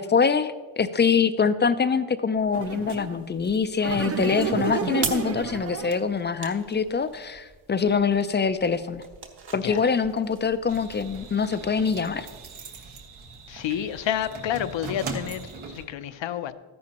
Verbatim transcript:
Después estoy constantemente como viendo las noticias, el teléfono, más que en el computador, sino que se ve como más amplio y todo. Prefiero mil veces el teléfono. Porque Ya. igual en un computador como que no se puede ni llamar. Sí, o sea, claro, podría tener sincronizado